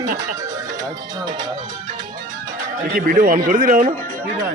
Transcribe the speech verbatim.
কি video on করে দিলে হলো?